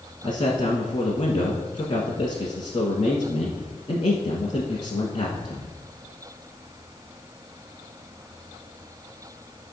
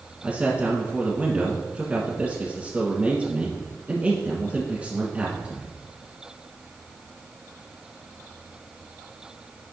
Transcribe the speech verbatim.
I sat down before the window, took out the biscuits the stove had made for me, and ate them with an excellent appetite.